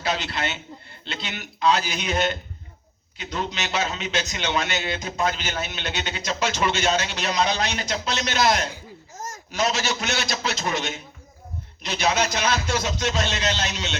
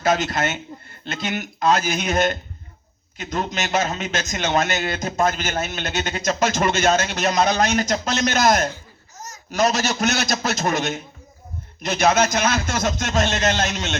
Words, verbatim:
का भी खाएं, लेकिन आज यही है कि धूप में एक बार हम भी वैक्सीन लगवाने गए थे, पाँच बजे लाइन में लगे, देखे चप्पल छोड़ के जा रहे हैं कि भैया हमारा लाइन है, चप्पल ही मेरा है, नौ बजे खुलेगा, चप्पल छोड़ गए। जो ज्यादा चालाक थे वो सबसे पहले गए लाइन में लगे।